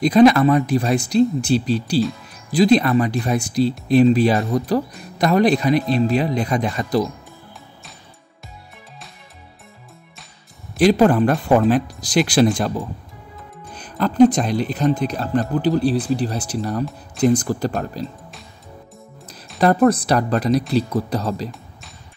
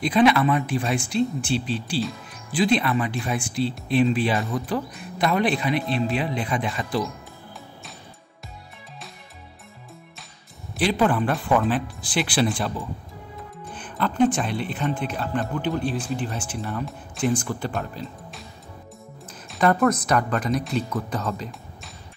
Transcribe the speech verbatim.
এখানে আমার ডিভাইসটি জিপিটি। যদি আমার ডিভাইসটি এমবিআর হতো তাহলে এখানে এমবিআর লেখা দেখাতো। এরপর আমরা ফরম্যাট সেকশনে যাব। আপনি চাইলে এখান থেকে আপনার পোর্টেবল ইউএসবি ডিভাইসটির নাম চেঞ্জ করতে পারবেন। তারপর স্টার্ট বাটনে ক্লিক করতে হবে।